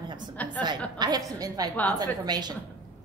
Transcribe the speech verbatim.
I have some inside. I have some inside, well, inside information.